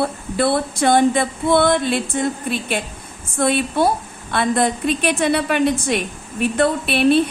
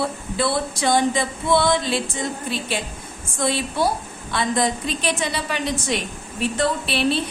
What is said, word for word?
don't turn the poor little cricket. So இப்போ அந்த cricket என்ன பண்ணுச்சு without any